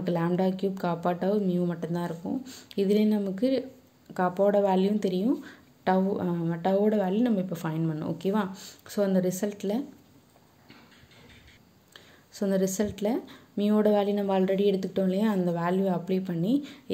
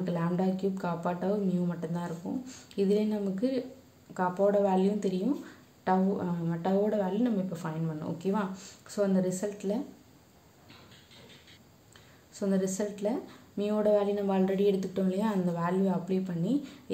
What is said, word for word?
lambda cube kappa tau mu மட்டும்தான் இருக்கும் இதுலயே நமக்கு kappa-ஓட வேல்யூவும் தெரியும் tau tau-ஓட வேல்யூ நம்ம இப்ப ஃபைண்ட் பண்ணனும் ஓகேவா சோ அந்த ரிசல்ட்ல சோ அந்த ரிசல்ட்ல mu-ஓட வேல்யூ நம்ம ஆல்ரெடி எடுத்துட்டோம் இல்லையா அந்த வேல்யூ அப்ளை பண்ணி